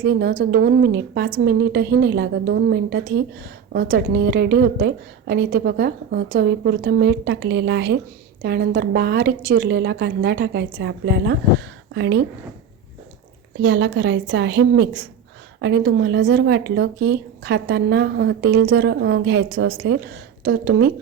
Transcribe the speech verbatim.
घेतली ना तर दोन मिनिट पाच मिनिटही नाही लागत, दोन मिनटात ही चटणी रेडी होते. आणि इथे बघा चवीपुरतं मीठ टाकलेलं आहे. त्यानंतर बारीक चिरलेला कांदा टाकायचा आहे आपल्याला आणि याला करायचं आहे मिक्स. आणि तुम्हाला जर वाटलं की खाताना तेल जर घ्यायचं असेल तर तुम्ही